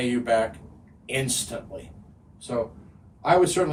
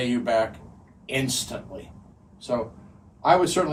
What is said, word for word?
you back instantly. So I would certainly